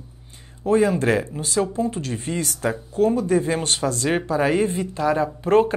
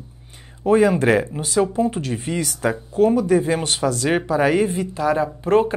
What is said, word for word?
Oi, André. No seu ponto de vista, como devemos fazer para evitar a procrastinação?